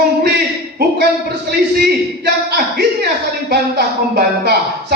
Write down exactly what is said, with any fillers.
konflik, bukan berselisih yang akhirnya saling bantah-membantah.